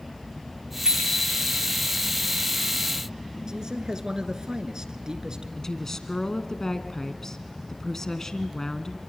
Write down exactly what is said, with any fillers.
Ziza has one of the finest, deepest. To the skirl of the bagpipes, the procession wound